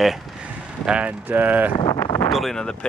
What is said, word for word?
and uh, dulling of the pit.